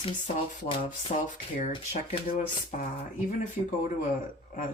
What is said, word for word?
some self-love, self-care, check into a spa. Even if you go to a, a